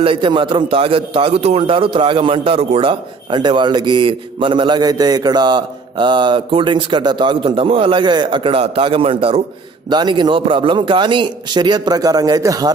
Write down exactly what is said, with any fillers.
అయితే మాత్రం తాగ తాగుతూ ఉంటారు, త్రాగమంటారు కూడా. అంటే వాళ్ళకి మనం ఎలాగైతే ఇక్కడ కూల్ డ్రింక్స్ గట్రా తాగుతుంటామో అలాగే అక్కడ తాగమంటారు, దానికి నో ప్రాబ్లం. కానీ షరియత్ ప్రకారంగా అయితే